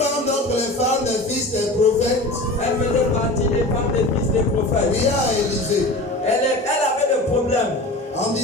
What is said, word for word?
Donc les femmes des fils des prophètes. Elle faisait partie des femmes des fils des prophètes. Oui, à Élysée. Elle, elle avait des problèmes.